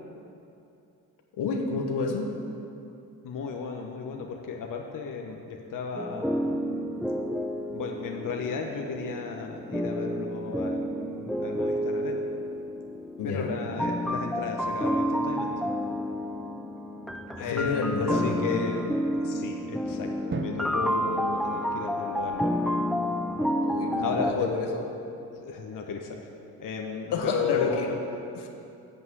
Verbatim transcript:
Uy, ¿cómo estuvo eso? Muy bueno, muy bueno, porque aparte estaba... Bueno, en realidad yo quería ir a verlo al, al Movistar Arena, pero Ya. la- las entradas se acabaron instantáneamente. Fue en el Eh, así verano. que sí, exacto, me tocó tener que ir a otro lugar. Uy, ¿cuánto Ahora, pagaste por eso? o- no queréis saber. Em, pero, Claro que no.